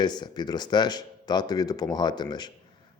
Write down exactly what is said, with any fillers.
Підростеш, татові допомагатимеш.